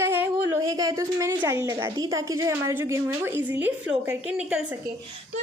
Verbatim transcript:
है वो लोहे का है तो उसमें मैंने जाली लगा दी ताकि जो है हमारा जो गेहूँ है वो इजीली फ्लो करके निकल सके। तो